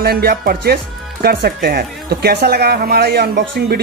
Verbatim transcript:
Online भी आप purchase कर सकते हैं। तो कैसा लगा हमारा ये अनबॉक्सिंग वीडियो?